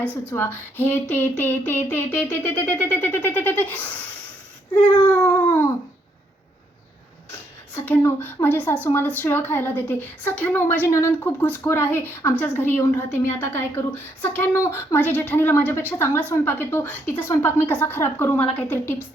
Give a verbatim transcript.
सुचवा हे ते ते ते ते ते ते ते ते ते ते ते ते ते सख्यांनो, माझी सासू मला शिळं खायला देते. सख्यांनो, माझी नणंद खूप घुसखोर आहे, आमच्याच घरी येऊन राहते, मी आता काय करू. सख्यांनो, माझ्या जेठाणीला माझ्यापेक्षा चांगला स्वयंपाक येतो, तिचा स्वयंपाक मी कसा खराब करू, मला काहीतरी टिप्स